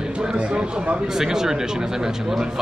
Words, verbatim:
Signature edition, as I mentioned, limited